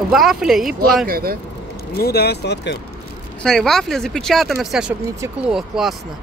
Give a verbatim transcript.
Вафля и план. Да? Ну да, сладкая. Смотри, вафля запечатана вся, чтобы не текло. Классно.